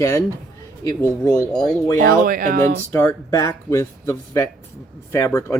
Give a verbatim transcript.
end, it will roll all the way all out the way and out. then start back with the fa- fabric under.